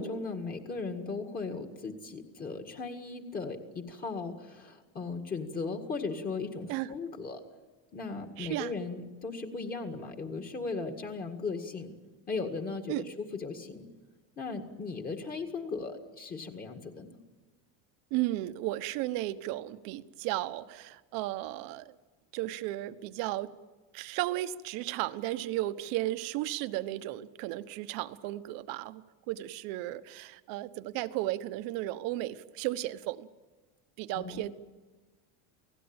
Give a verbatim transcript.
中呢，每个人都会有自己的穿衣的一套，呃，准则，或者说一种风格。那每个是啊。人都是不一样的嘛，有的是为了张扬个性，那有的呢，觉得嗯。舒服就行。那你的穿衣风格是什么样子的呢？嗯，我是那种比较呃，就是比较稍微职场，但是又偏舒适的那种可能职场风格吧。或者是，呃，怎么概括为可能是那种欧美休闲风，比较偏哦。